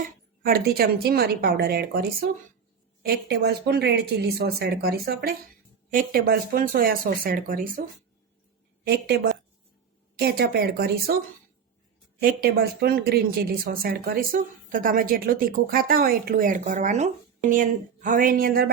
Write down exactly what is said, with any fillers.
અડધી ચમચી મરી પાવડર એડ કરીશું, એક table spoon red chilli sauce add કરીશું આપણે, એક table spoon soya sauce add કરીશું, એક ટેબલ કેચઅપ એડ કરીશું, એક table spoon green chilli sauce add કરીશું. તો તમે જેટલું તીખું ખાતા હોય એટલું એડ કરવાનું. એની હવે એની અંદર